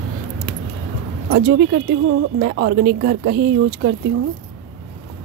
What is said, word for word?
और जो भी करती हूँ मैं ऑर्गेनिक घर का ही यूज करती हूँ।